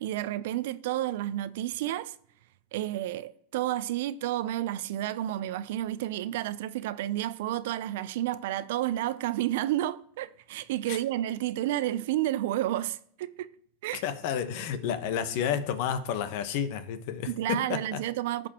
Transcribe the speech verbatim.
y de repente todo en las noticias, eh, todo así, todo medio la ciudad, como me imagino, viste, bien catastrófica, prendía fuego, todas las gallinas para todos lados caminando y que digan el titular, el fin de los huevos. Claro, la- las ciudades tomadas por las gallinas, ¿viste? Claro, la ciudad tomada por